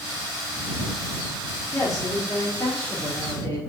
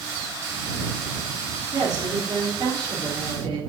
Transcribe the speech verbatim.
Yes, it was very fashionable nowadays.